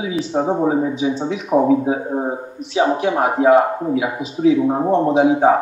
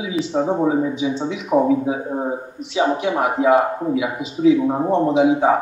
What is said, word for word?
di vista, dopo l'emergenza del Covid, eh, siamo chiamati a, come dire, a costruire una nuova modalità